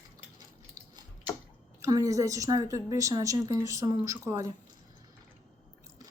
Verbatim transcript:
А мені здається, що навіть тут більше начинки, ніж в самому шоколаді.